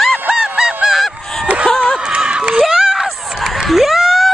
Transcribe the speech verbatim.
Yes! Yes!